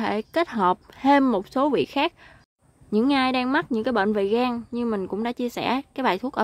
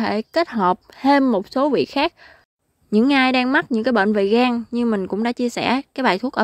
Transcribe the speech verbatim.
thể kết hợp thêm một số vị khác. Những ai đang mắc những cái bệnh về gan như mình cũng đã chia sẻ cái bài thuốc ở